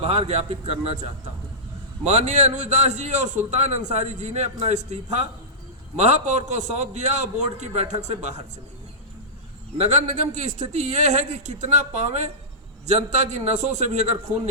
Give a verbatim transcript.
बाहर ज्ञापित करना चाहता हूँ। माननीय अनुज दास जी और सुल्तान अंसारी जी ने अपना इस्तीफा महापौर को सौंप दिया और बोर्ड की बैठक से बाहर चले गए। नगर निगम की स्थिति ये है कि कितना पावे, जनता की नसों से भी अगर खून